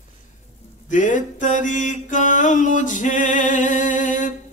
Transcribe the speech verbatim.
दे तरीका मुझे